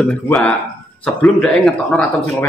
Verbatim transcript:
Kedua, sebelum dia ngetokno racun sing luwih